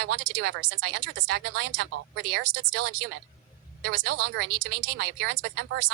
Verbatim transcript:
I wanted to do ever since I entered the stagnant lion temple, where the air stood still and humid. There was no longer a need to maintain my appearance with Emperor